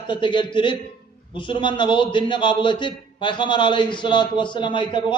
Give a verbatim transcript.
tegertirip, Müslümanla bolup dinini kabul etip, Peygamber aleyhissalatu vesselam ayta